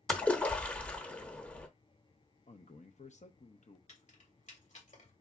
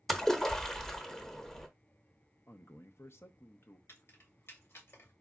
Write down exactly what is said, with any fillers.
I'm going for a second tour.